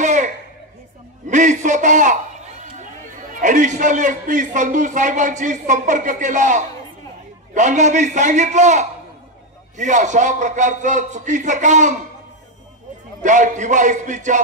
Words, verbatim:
मी स्वतः additional SP Sandhu साहेबांशी संपर्क केला. त्यांना मी सांगितलं की अशा प्रकारचं चुकीचं काम त्या डीवायएसपीच्या